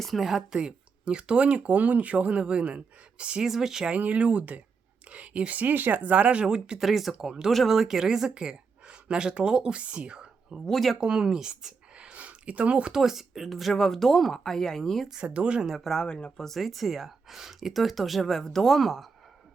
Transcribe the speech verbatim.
негатив. Ніхто нікому нічого не винен. Всі звичайні люди. І всі зараз живуть під ризиком. Дуже великі ризики на житло у всіх, в будь-якому місці. І тому хтось живе вдома, а я ні, це дуже неправильна позиція. І той, хто живе вдома,